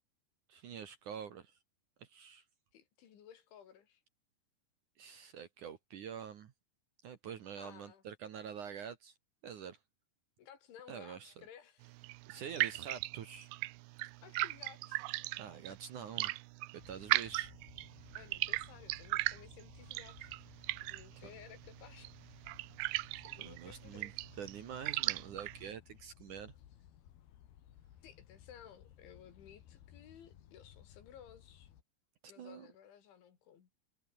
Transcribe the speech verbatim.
Tinhas cobras. Ixi, Ti- Tive duas cobras. isso é que é o pior. É, depois, mas realmente Ah, ter que andar a dar gatos. Quer dizer, gatos não, eu ratos, gosto. credo. Sim, eu disse ratos. Ai, que gatos. Ah, gatos não. Coitados dos bichos. Ai, não pensar, eu também, também sempre tive gatos. Nunca era capaz. Eu não gosto muito de animais, não, mas é o que é, tem que se comer. Sim, atenção, eu admito que eles são saborosos. Mas olha, São. agora já não como.